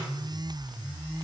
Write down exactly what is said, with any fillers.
(no speech)